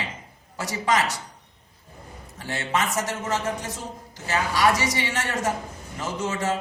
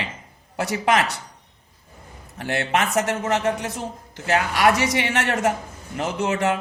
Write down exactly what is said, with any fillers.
પછી પાંચ એટલે પાંચ સાથે ગુણાકાર એટલે શું તો કે આ જે છે એના જ અડધા નવ દુ અઢાર